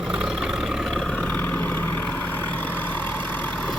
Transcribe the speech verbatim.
(no speech)